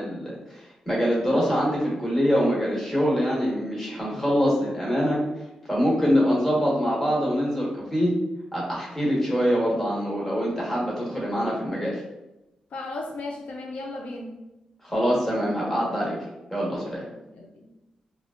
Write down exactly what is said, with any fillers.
ال- مجال الدراسة عندي في الكلية ومجال الشغل يعني مش هنخلص للأمانة. فممكن نبقى نظبط مع بعض وننزل كافيه، أبقى أحكي لك شوية برضه عنه لو أنت حابة تدخلي معانا في المجال. خلاص ماشي تمام، يلا بينا. خلاص تمام، هبقى أعدي عليك. يلا سلام. يلا بينا.